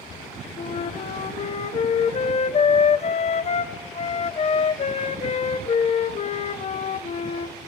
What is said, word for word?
(no speech)